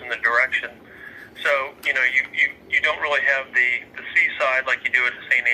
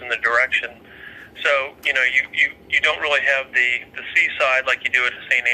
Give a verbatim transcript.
in the direction. So, you know, you, you, you don't really have the, the seaside like you do at Saint